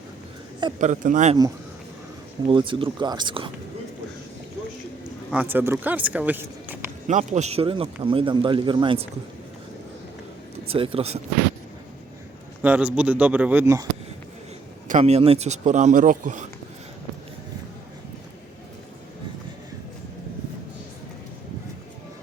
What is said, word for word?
І перетинаємо вулицю Друкарську. А це Друкарська, вихід на площу Ринок, а ми йдемо далі Вірменською. Це якраз зараз буде добре видно кам'яницю з порами року.